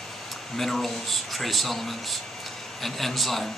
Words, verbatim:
minerals, trace elements, and enzyme